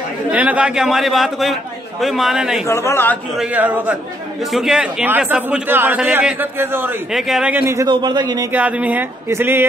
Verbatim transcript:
इन्होंने कहा कि हमारी बात कोई कोई माने नहीं। गड़बड़ आ क्यों रही है हर वक्त, क्योंकि इनके सब कुछ ऊपर से लेके ये कह रहे हैं कि नीचे तो ऊपर तक इन्हीं के आदमी हैं, इसलिए